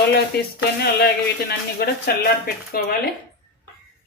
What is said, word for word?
బౌల్లో తీసుకొని అలాగే వీటిని అన్ని కూడా చల్లారి పెట్టుకోవాలి.